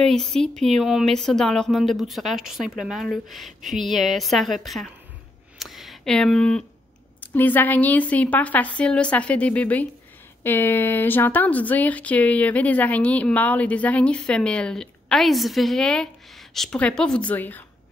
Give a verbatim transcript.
ici, puis on met ça dans l'hormone de bouturage tout simplement, là, puis euh, ça reprend. Euh, les araignées, c'est hyper facile, là, ça fait des bébés. Euh, j'ai entendu dire qu'il y avait des araignées mâles et des araignées femelles. Est-ce vrai? Je pourrais pas vous dire.